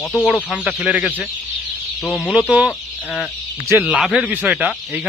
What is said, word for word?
কত বড় ফার্মটা ফেলে রেখেছে। তো মূলত যে লাভের বিষয়টা এইখানে